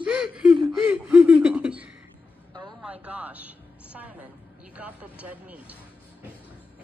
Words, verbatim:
Oh my gosh, Simon, you got the dead meat.